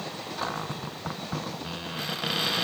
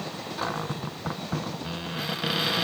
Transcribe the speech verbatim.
(no speech)